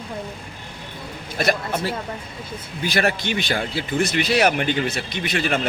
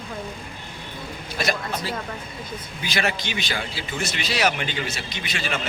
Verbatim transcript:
হয়নি। আচ্ছা, আপনি বিষয়টা কি বিষয়, কি টুরিস্ট বিষয় আর মেডিকেল বিষয়, কি বিষয়ের জন্য